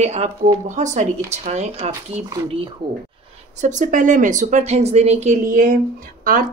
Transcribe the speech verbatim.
आपको बहुत सारी इच्छाएं आपकी पूरी हो। सबसे पहले मैं सुपर थैंक्स देने के लिए आरती